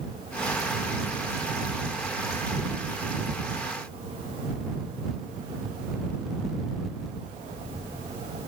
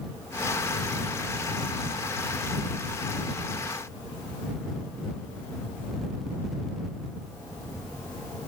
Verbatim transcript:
(no speech)